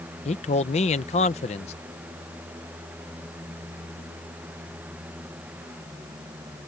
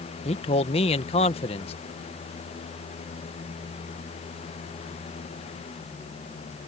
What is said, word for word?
He told me in confidence.